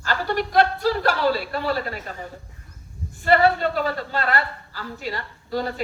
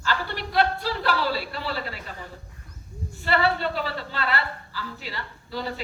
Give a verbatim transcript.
आता तुम्ही कच्चून कमावलंय, कमावलं का नाही कमावलं? सहज लोक म्हणतात महाराज आमची ना दोनच